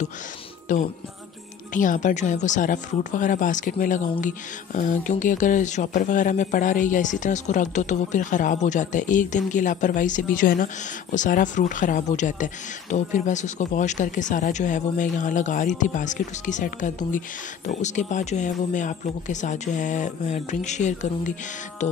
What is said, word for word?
तो तो यहाँ पर जो है वो सारा फ्रूट वगैरह बास्केट में लगाऊंगी, क्योंकि अगर शॉपर वगैरह में पड़ा रहे या इसी तरह उसको रख दो तो वो फिर ख़राब हो जाता है। एक दिन की लापरवाही से भी जो है ना वो सारा फ्रूट ख़राब हो जाता है। तो फिर बस उसको वॉश करके सारा जो है वो मैं यहाँ लगा रही थी, बास्केट उसकी सेट कर दूँगी। तो उसके बाद जो है वो मैं आप लोगों के साथ जो है ड्रिंक शेयर करूँगी। तो